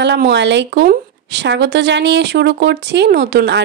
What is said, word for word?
আসসালামু আলাইকুম, স্বাগত জানিয়ে শুরু করছি নতুন